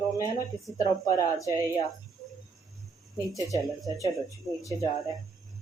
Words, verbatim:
तो मैं ना किसी तरह ऊपर आ जाए या नीचे चला जाए। चलो जी नीचे जा रहा है।